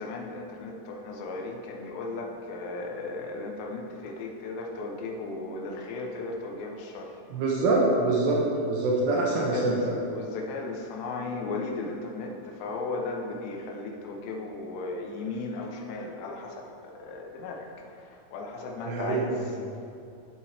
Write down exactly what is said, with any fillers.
زمان الإنترنت وإحنا صغيرين كان يقول لك آه، الإنترنت في إيديك، تقدر توجهه للخير تقدر توجهه للشر. بالظبط بالظبط بالظبط، ده احسن والذكاء مثال فعلا. والذكاء الاصطناعي وليد الإنترنت، فهو ده اللي بيخليك توجهه يمين أو شمال على حسب آه، دماغك وعلى حسب ما دي أنت حقيقة. عايز.